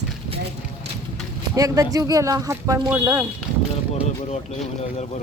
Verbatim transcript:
एकदा जीव गेला, हातपाय मोडलं. जरा बरं बरं वाटलं.